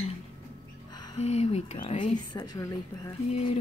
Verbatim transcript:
There we go. This is such a relief for her. Beautiful.